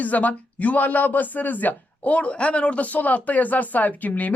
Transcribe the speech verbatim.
zaman yuvarlığa basarız ya. Or hemen orada sol altta yazar sahip kimliğimiz.